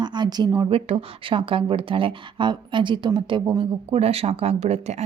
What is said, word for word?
ಅಜ್ಜಿ ನೋಡಿಬಿಟ್ಟು ಶಾಕ್ ಆಗಿಬಿಡ್ತಾಳೆ. ಅಜಿತು ಮತ್ತು ಭೂಮಿಗೂ ಕೂಡ ಶಾಕ್ ಆಗಿಬಿಡುತ್ತೆ.